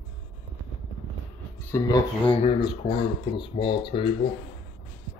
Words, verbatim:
There's enough room here in this corner to put a small table.